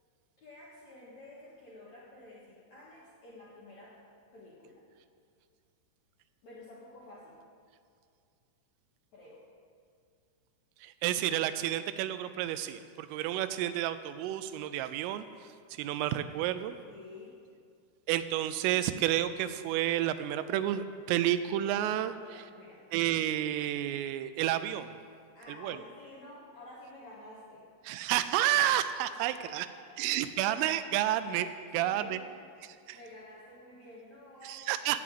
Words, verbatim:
¿Qué accidente es el que logra predecir Alex en la primera película? Bueno, está un poco fácil, creo. Es decir, el accidente que él logró predecir, porque hubiera un accidente de autobús, uno de avión, si no mal recuerdo. Entonces creo que fue la primera película, eh, el avión, el vuelo. Ahora sí me ganaste. Ay, gane, gane, gane.